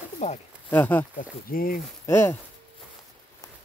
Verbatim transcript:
Muito bag. Aham. Cascudinho. É.